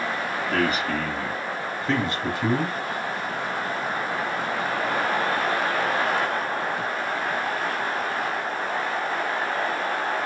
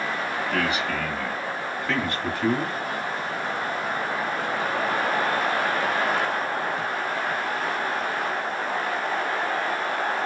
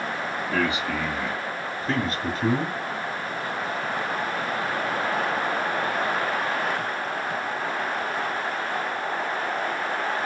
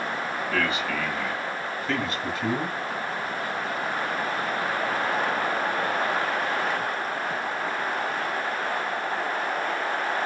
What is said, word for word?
is the Things Couture.